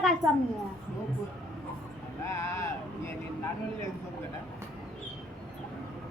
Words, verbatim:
Kasamnya. Nah, ini nanu yang suka.